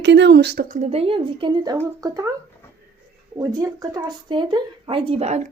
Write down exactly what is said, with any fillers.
كده ومش تقليديه. دي كانت اول قطعه ودي القطعه الساده عادي بقى